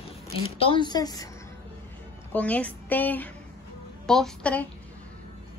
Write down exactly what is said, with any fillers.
Entonces, con este postre